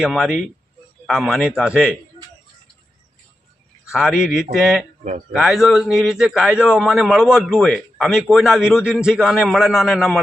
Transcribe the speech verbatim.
અમારી આ માન્યતા છે. સારી રીતે કાયદોની રીતે કાયદો અમને મળવો જ જોઈએ. અમે કોઈના વિરોધી નથી કે આને મળે ના ને ના મળે.